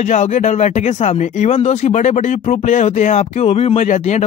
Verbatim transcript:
जाओगे double batter के सामने। इवन दो उसकी बड़े बड़े जो प्रो प्लेयर होते हैं आपके वो भी मर जाती हैं।